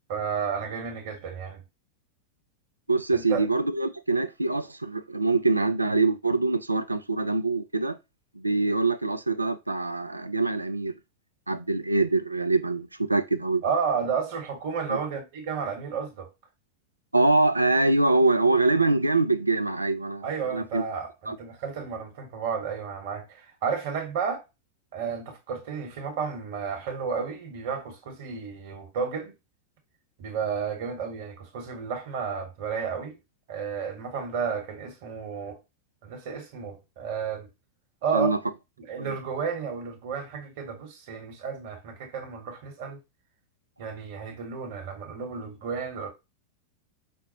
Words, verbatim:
فانا جاي مني جدا يعني. بص يا سيدي، انت برضو بيقول لك هناك في قصر ممكن نعدي عليه برضو نتصور كام صورة جنبه وكده. بيقول لك القصر ده بتاع جامع الأمير عبد القادر غالبا، مش متأكد أوي. اه ده قصر الحكومه اللي هو جنبيه جامع الامير قصدك؟ اه ايوه، هو هو غالبا جنب الجامع. ايوه انا ايوه، انا انت فهمت. انت دخلت المرتين في بعض، ايوه انا معاك. عارف هناك بقى، آه انت فكرتني في مطعم آه، حلو قوي بيبيع كسكسي وطاجن، بيبقى جامد قوي يعني. كسكسي باللحمه بتبقى رايقه قوي. آه المطعم ده كان اسمه، ناسي اسمه. اه اه استنى آه، افكر. الارجواني او الارجوان حاجه كده. بص يعني مش ازمه، احنا كده كده لما نروح نسال يعني هيدلونا لما نقول لهم الارجوان.